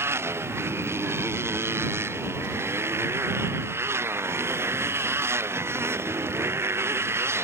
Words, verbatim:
(no speech)